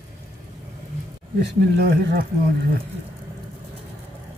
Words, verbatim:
बिस्मिल्लाहिर्रहमानिर्रहीम।